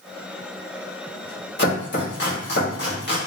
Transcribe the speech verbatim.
(no speech)